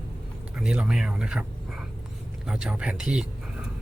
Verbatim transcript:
อันนี้เราไม่เอานะครับเราจะเอาแผนที่